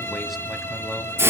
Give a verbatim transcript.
waist like my low.